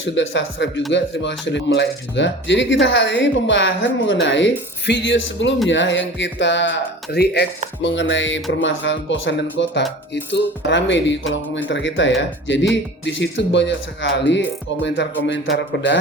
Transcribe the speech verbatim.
sudah subscribe juga, terima kasih sudah like juga. Jadi kita hari ini pembahasan mengenai video sebelumnya yang kita react mengenai permasalahan kosan dan kotak, itu rame di kolom komentar kita ya. Jadi di situ banyak sekali komentar-komentar pedas